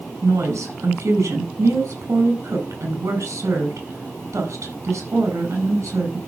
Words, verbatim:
noise, confusion, meals poorly cooked and worse served, dust, disorder, and uncertainty.